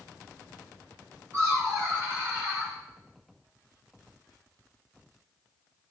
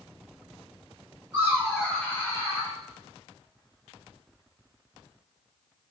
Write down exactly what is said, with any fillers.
(no speech)